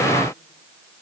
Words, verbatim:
(no speech)